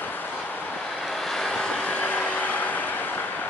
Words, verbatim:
(no speech)